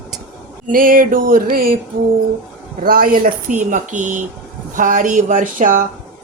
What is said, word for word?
నేడు రేపు రాయలసీమకి భారీ వర్ష